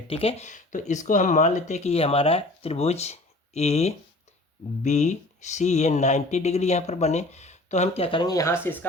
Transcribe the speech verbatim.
ठीक है। तो इसको हम मान लेते हैं कि ये हमारा त्रिभुज ए बी सी ये नाइन्टी डिग्री यहाँ पर बने। तो हम क्या करेंगे, यहाँ से इसका